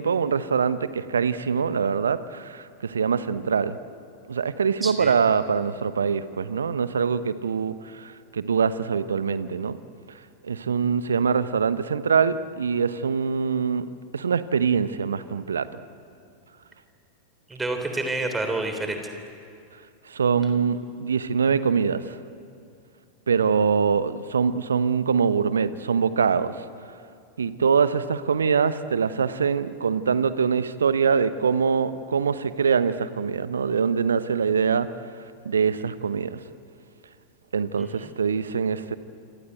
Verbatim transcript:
Un restaurante que es carísimo, la verdad, que se llama Central. O sea, es carísimo sí. para, para nuestro país, pues, ¿no? No es algo que tú, que tú gastes habitualmente, ¿no? Es un, se llama Restaurante Central y es, un, es una experiencia más que un plato. Luego, ¿qué tiene raro o diferente? Son diecinueve comidas, pero son, son como gourmet, son bocados. Y todas estas comidas te las hacen contándote una historia de cómo, cómo se crean esas comidas, ¿no? De dónde nace la idea de esas comidas. Entonces te dicen, este,